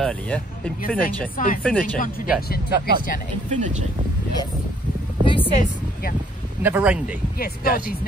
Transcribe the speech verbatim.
Earlier, infinity, infinity, yes, to Christianity. Infinity, yes. Who says, yeah, never ending? Yes, God yes. is.